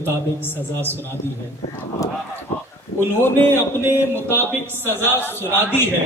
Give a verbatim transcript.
मुताबिक सजा सुना दी है, उन्होंने अपने मुताबिक सजा सुना दी है।